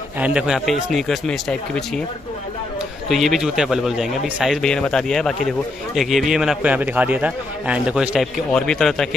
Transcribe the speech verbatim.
And देखो यहाँ पे स्नीकर्स में इस टाइप की भी चाहिए तो ये भी जूते अवेलेबल जाएंगे। अभी साइज़ भैया ने बता दिया है, बाकी देखो एक ये भी है, मैंने आपको यहाँ पे दिखा दिया था। एंड देखो इस टाइप के और भी तरह तरह के